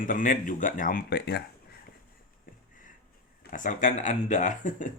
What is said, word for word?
internet juga nyampe ya. Asalkan Anda